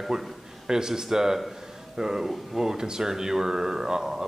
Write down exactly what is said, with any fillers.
I guess just uh, uh, what would concern you or uh,